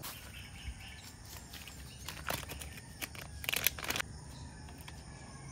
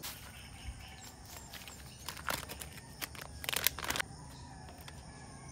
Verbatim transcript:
(no speech)